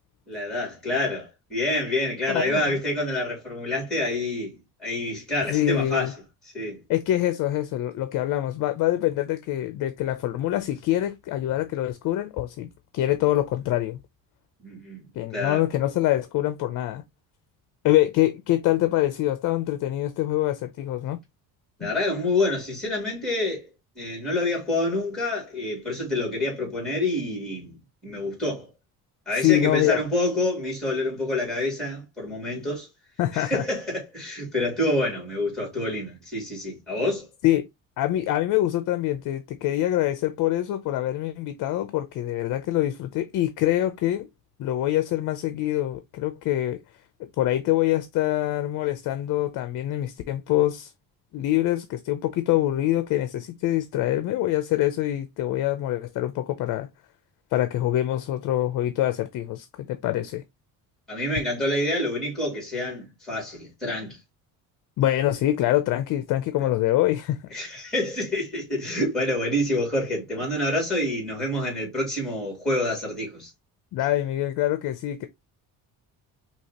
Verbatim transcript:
La edad, claro. Bien, bien, claro. Ahí va, viste, ahí cuando la reformulaste, ahí, ahí, claro, así te más Sí, fácil. Sí. es que es eso, es eso, lo, lo que hablamos. Va, va a depender de que, de que la fórmula si quiere ayudar a que lo descubran o si quiere todo lo contrario. Mm, Que no, claro. que no se la descubran por nada. Bebé, ¿qué, qué tal te ha parecido? Ha estado entretenido este juego de acertijos, ¿no? La verdad que es muy bueno. Sinceramente, eh, no lo había jugado nunca, eh, por eso te lo quería proponer y, y me gustó. A veces Sí, hay que no, pensar un mira. poco, me hizo doler un poco la cabeza por momentos, pero estuvo bueno, me gustó, estuvo lindo. Sí, sí, sí. ¿A vos? Sí, a mí, a mí me gustó también. Te, te quería agradecer por eso, por haberme invitado, porque de verdad que lo disfruté y creo que lo voy a hacer más seguido. Creo que por ahí te voy a estar molestando también en mis tiempos libres, que esté un poquito aburrido, que necesite distraerme. Voy a hacer eso y te voy a molestar un poco para, para que juguemos otro jueguito de acertijos. ¿Qué te parece? A mí me encantó la idea, lo único que sean fáciles, tranqui. Bueno, sí, claro, tranqui, tranqui como los de hoy. Sí. Bueno, buenísimo, Jorge. Te mando un abrazo y nos vemos en el próximo juego de acertijos. Dale, Miguel, claro que sí. que